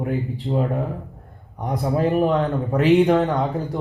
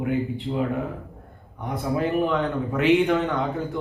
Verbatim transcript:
ఊరే పిచ్చివాడా, ఆ సమయంలో ఆయన విపరీతమైన ఆకలితో